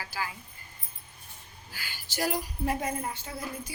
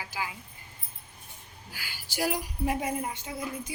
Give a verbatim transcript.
Trying. चलो मैं पहले नाश्ता कर लेती हूँ।